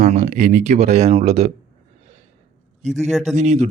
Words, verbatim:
ആണ് എനിക്ക് പറയാനുള്ളത്. ഇത് കേട്ടതിനി